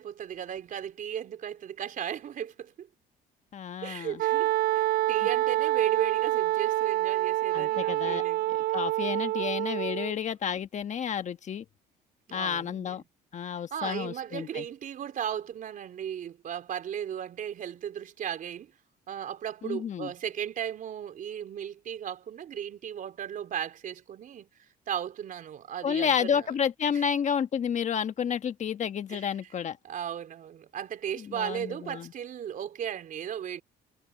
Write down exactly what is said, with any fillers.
అయిపోతది గదా! ఇంకా అది టీ ఎందుకయితది కషాయం అయిపోతది. ఆ! టీ అంటేనే వేడి వేడిగా సిప్ చేస్తూ ఎంజాయ్ చేసేదని అంతే నా కదా! ఫీలింగ్. కాఫీ అయినా, టీ అయినా వేడి వేడిగా తాగితేనే ఆ రుచి, ఆ ఆనందం, అవునండి. ఆ ఆ! ఈ ఉత్సాహం మధ్య వస్తుంటాయి. గ్రీన్ టీ గూడా తాగుతున్నానండి. ప పర్లేదు అంటే హెల్త్ దృష్ట్యా అగైన్ ఆహ్, అప్పుడప్పుడు హుహు. ఆహ్, సెకండ్ టైము ఈ మిల్క్ టీ కాకుండా గ్రీన్ టీ వాటర్‌లో బ్యాగ్స్ ఏసుకొని తాగుతున్నాను. అది పోన్లే అంత అది న ఒక ప్రత్యామ్నాయంగా ఉంటుంది. మీరు అనుకున్నట్లు టీ తగ్గించడానికి కూడా. అవునవును. అంత టేస్ట్ బాలేదు. బావుంది. బట్ బావుంది. స్టిల్ ఓకే అండి. ఏదో వేడి